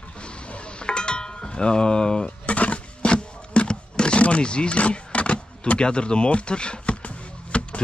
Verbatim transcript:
Uh, this one is easy to gather the mortar.